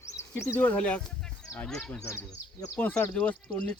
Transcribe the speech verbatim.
किती दिवस झाले आज? आज एकोणसाठ दिवस. एकोणसाठ दिवस तोडणी